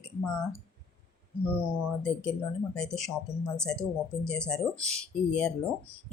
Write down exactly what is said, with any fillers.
మా దగ్గరలోనే మాకైతే షాపింగ్ మాల్స్ అయితే ఓపెన్ చేశారు ఈ ఇయర్లో.